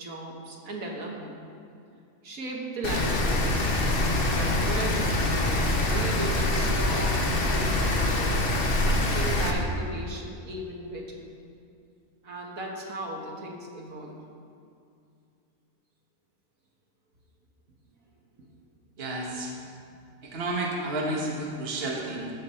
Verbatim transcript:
jobs, and development shaped the life nation even better. And that's how the things evolve. Yes, economic awareness is a crucial thing.